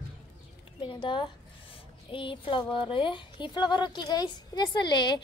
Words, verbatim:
പിന്നെ ഇതാ ഈ ഫ്ലവർ ഈ ഫ്ലവറൊക്കെ ഗൈസ് രസമല്ലേ?